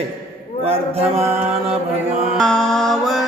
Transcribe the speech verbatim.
वर्धमान भगवान